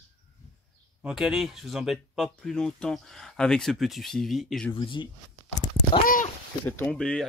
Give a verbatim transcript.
Donc allez, je vous embête pas plus longtemps avec ce petit suivi et je vous dis... Ah, que c'est tombé.